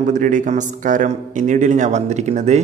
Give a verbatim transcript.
പുതിയ നമസ്കാരം. ഇന്ന് വീഡിയോയിൽ ഞാൻ വന്നിരിക്കുന്നത്